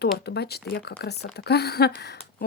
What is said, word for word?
торт. Бачите, яка краса така.